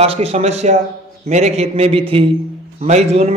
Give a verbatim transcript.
आज की समस्या मेरे खेत में भी थी। मई जून में